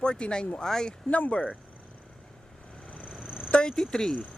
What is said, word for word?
forty-nine mo ay number thirty-three.